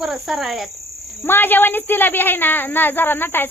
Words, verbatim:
परत सरळ्यात माझ्या वाणीच तिला बी आहे ना जरा नटायचं